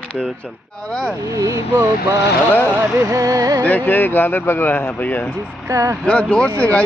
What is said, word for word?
चल देखिए गाने बज रहे हैं भैया, जरा जोर से गाइए।